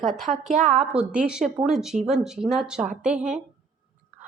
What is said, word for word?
कथा, क्या आप उद्देश्यपूर्ण जीवन जीना चाहते हैं?